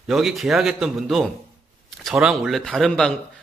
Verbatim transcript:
여기 계약했던 분도 저랑 원래 다른 방,